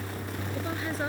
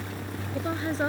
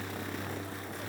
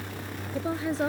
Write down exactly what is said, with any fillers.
Ito ang hands-on